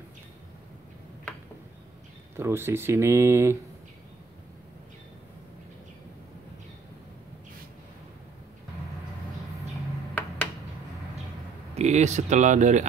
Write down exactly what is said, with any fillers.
Terus di sini oke, setelah dari